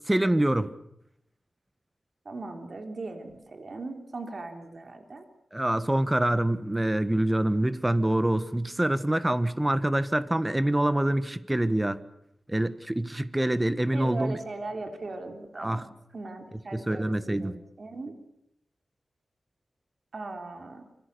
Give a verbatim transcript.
Selim diyorum. Tamamdır. Diyelim Selim. Son kararınız herhalde. Ya son kararım e, Gülce Hanım. Lütfen doğru olsun. İkisi arasında kalmıştım. Arkadaşlar tam emin olamadığım iki şık eledi ya. Ele, şu iki şıkkı eledi. El- Emin Biz olduğum. böyle şeyler yapıyoruz. Ah, Hemen keşke işaretliyorum sizin söylemeseydim. için. Aa,